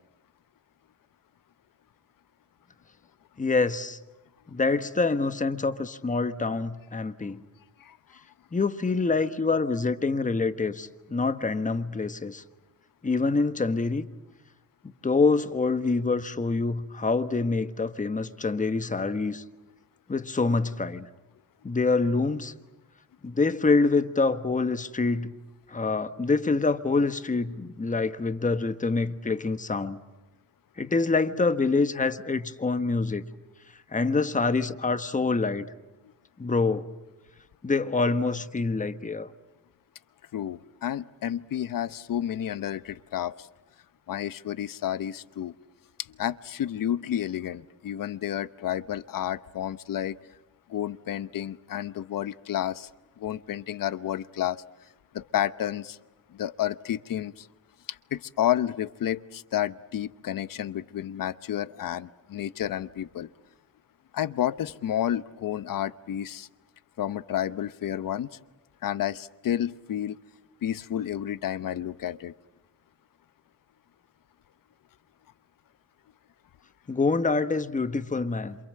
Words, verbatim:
Yes, that's the innocence of a small town M P. You feel like you are visiting relatives, not random places. Even in Chanderi, those old weavers show you how they make the famous Chanderi saris with so much pride. Their looms, they filled with the whole street. Uh, they fill the whole street like with the rhythmic clicking sound. It is like the village has its own music, and the saris are so light, bro. They almost feel like air. True. And M P has so many underrated crafts. Maheshwari saris too. Absolutely elegant. Even their tribal art forms like Gond painting and the world class. Gond painting are world class. The patterns, the earthy themes. It's all reflects that deep connection between nature and nature and people. I bought a small cone art piece from a tribal fair once, and I still feel peaceful every time I look at it. Gond art is beautiful, man.